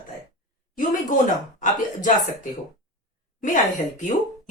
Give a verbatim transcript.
है। You may go now, आप जा सकते हो। मे आई हेल्प यू,